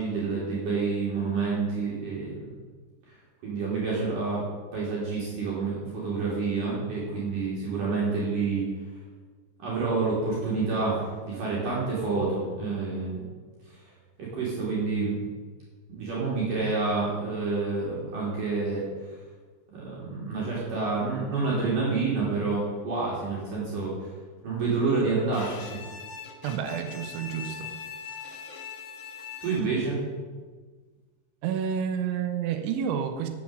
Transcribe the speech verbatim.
del- dei bei monumenti. E quindi a me piace la paesaggistica come fotografia e quindi sicuramente lì avrò l'opportunità di fare tante foto. eh, e questo quindi diciamo mi crea eh, anche ehm, una certa, non, non adrenalina, però quasi, nel senso non vedo l'ora di andarci. Vabbè, è giusto, è giusto. Tu invece? Eh, io quest-